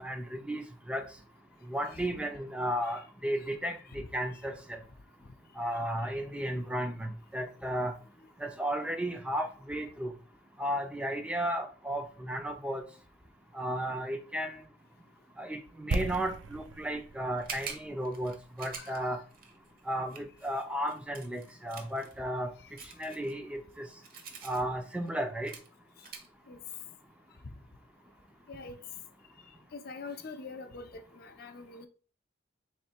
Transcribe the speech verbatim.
and release drugs only when uh, they detect the cancer cell uh, in the environment. That uh, that's already halfway through. Uh, the idea of nanobots, uh, it can uh, it may not look like uh, tiny robots, but uh, uh, with uh, arms and legs, uh, but uh, fictionally it is uh, similar, right? Yes. Yeah, it's yes. I also hear about that ma- nano mini